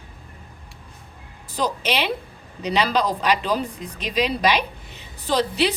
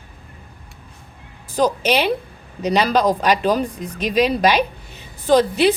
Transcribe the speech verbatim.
So N, the number of atoms, is given by, so this